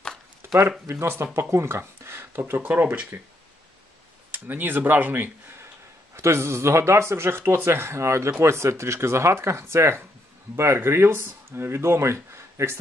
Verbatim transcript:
Тепер відносно пакунка, тобто коробочки. На ній зображений, хтось здогадався вже, хто це, для когось це трішки загадка. Це Bear Grylls, відомий